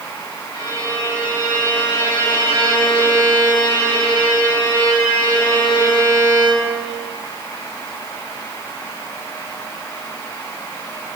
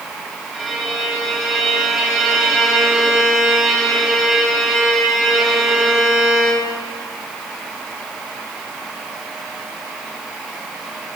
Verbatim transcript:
(no speech)